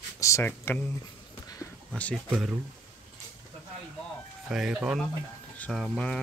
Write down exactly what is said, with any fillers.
second, masih baru, Veyron sama